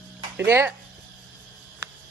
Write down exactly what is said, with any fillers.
ทีนี้